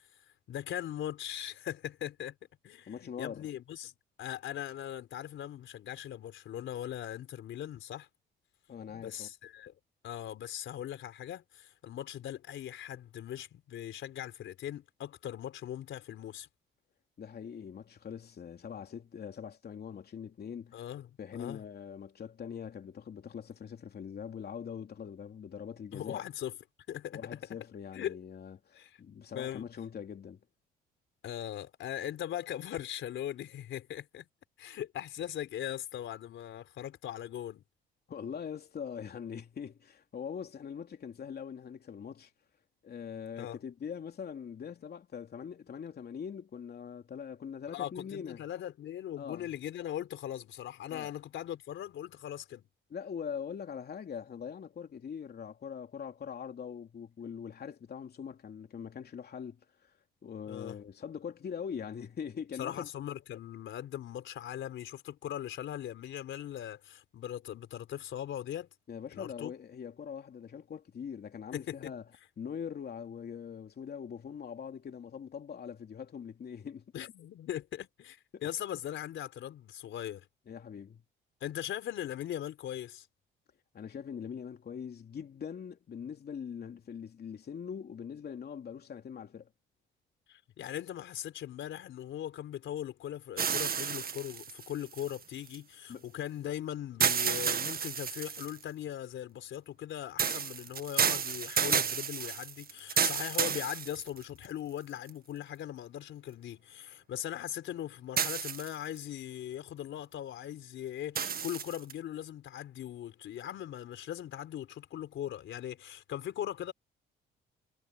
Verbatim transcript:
ده كان ماتش. كان ماتش يا نار. ابني بص، آه، انا انا انت عارف ان انا ما بشجعش لا برشلونة ولا انتر ميلان، صح؟ اه انا عارف اه. بس اه بس هقول لك على حاجة. الماتش ده لأي حد مش بيشجع الفرقتين اكتر ماتش ممتع في الموسم. ده حقيقي، ماتش خلص آه، سبعة ستة سبعة ستة مجموع ماتشين اتنين. اه في حين ان اه آه، ماتشات تانية كانت بتاخد بتخلص صفر صفر في الذهاب والعودة، وتخلص بضربات الجزاء واحد صفر. واحد صفر يعني. آه، بصراحة كان فاهم. ماتش ممتع جدا. آه. آه. انت بقى كبرشلوني، احساسك ايه يا اسطى بعد ما خرجتوا على جون؟ والله يا اسطى يعني هو بص، احنا الماتش كان سهل قوي ان احنا نكسب الماتش. آه اه كانت الدقيقة مثلا الدقيقة سبعة تمانية وتمانين، كنا تلا كنا تلاتة اه اتنين كنت انت لينا. ثلاثة اثنين والجون اه اللي جه ده انا قلت خلاص بصراحة، انا اه انا كنت قاعد بتفرج قلت خلاص كده. لا، واقول لك على حاجة، احنا ضيعنا كور كتير، كرة كرة كرة عارضة، و- وال- والحارس بتاعهم سومر كان كان ما كانش له حل، اه وصد كور كتير قوي يعني كان بصراحة واخد. سومر كان مقدم ماتش عالمي. شفت الكرة اللي شالها ليمين يامال آه، برط- بطراطيف صوابعه ديت؟ يا باشا ده الار2. هي كرة واحدة، ده شال كور كتير، ده كان عامل فيها نوير وع- و- واسمه ده وبوفون مع بعض كده، مطب- مطبق على فيديوهاتهم الاثنين يا اسطى بس انا عندي اعتراض صغير. ايه يا حبيبي؟ انت شايف ان لامين يامال كويس؟ انا شايف ان لامين يامال كويس جدا بالنسبه ل- في ال- لسنه، وبالنسبه لان هو ما بقالوش سنتين مع الفرقه. يعني انت ما حسيتش امبارح ان هو كان بيطول الكرة في الكرة في رجله في كرة في كل كورة بتيجي؟ ب- وكان دايما بي ممكن كان فيه حلول تانية زي الباصيات وكده احسن من ان هو يقعد يحاول الدريبل ويعدي. صحيح هو بيعدي يا اسطى وبيشوط حلو وواد لعيب وكل حاجة، انا ما اقدرش انكر دي. بس انا حسيت انه في مرحلة ما عايز ي- ياخد اللقطة وعايز ي- ايه، كل كرة بتجيله لازم تعدي وت... يا عم ما مش لازم تعدي وتشوط كل كورة يعني. كان في كورة كده